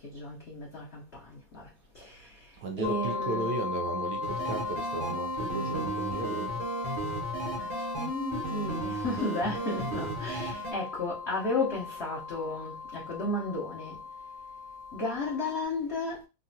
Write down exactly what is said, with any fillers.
che giù anche in mezzo alla campagna, vabbè. Quando ero e... piccolo io andavamo lì col camper e stavamo anche due giorni a Bello. Ecco, avevo pensato, ecco, domandone, Gardaland